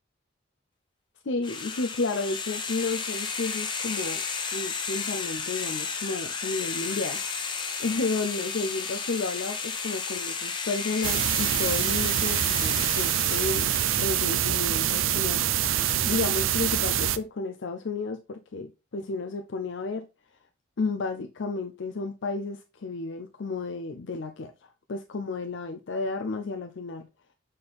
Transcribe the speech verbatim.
Sí, sí, claro, de hecho, los edificios como mm, principalmente, digamos, como a nivel mundial. No sé, siento que lo he hablado pues como con muchas personas y todo el mundo tiene como este eh, sentimiento como, digamos, principalmente con Estados Unidos, porque pues si uno se pone a ver, mm, básicamente son países que viven como de, de la guerra, pues como de la venta de armas y a la final.